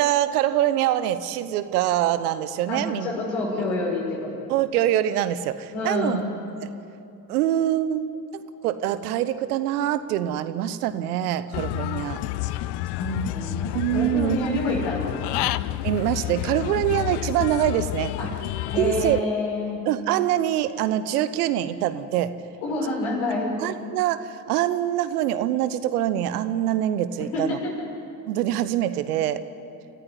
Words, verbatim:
カリフォルニアはね、静かなんですよね、あ、みんな。ちょっと東京よりってこと。東京寄りなんですよ。うなの、ん。うーん、なんかこう、あ、大陸だなーっていうのはありましたね、カリフォルニア。カリフォルニアにもいたの。うん、いまして、カリフォルニアが一番長いですね。あ、人生、へえ。うんあんなにあのじゅうきゅうねんいたので、うわ、長い。あんな、あんな風に同じところにあんな年月いたの、本当に初めてで、